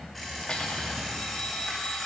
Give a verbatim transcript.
(no speech)